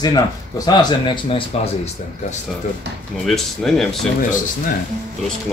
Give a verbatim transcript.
Zinām, ko ārzemnieks mēs pazīstam, kas tā. Tur. No virsmas neņemsim. No virsmas, nē. Drusku